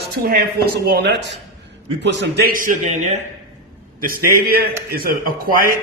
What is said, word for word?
Two handfuls of walnuts. We put some date sugar in there. The stevia is a, a quiet